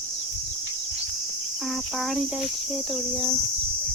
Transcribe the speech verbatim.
આ પાણી જાય છે તોડિયા